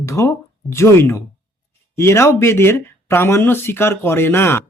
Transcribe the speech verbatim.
বৌদ্ধ, জৈন, এরাও বেদের প্রামাণ্য স্বীকার করে না।